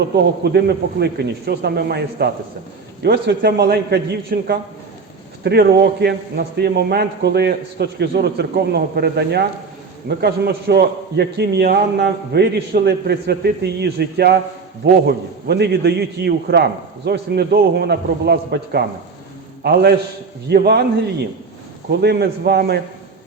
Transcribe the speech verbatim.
до того, куди ми покликані, що з нами має статися. І ось оця маленька дівчинка в три роки настає момент, коли з точки зору церковного передання ми кажемо, що Яким і Анна вирішили присвятити її життя Богові. Вони віддають її у храм. Зовсім недовго вона пробула з батьками. Але ж в Євангелії, коли ми з вами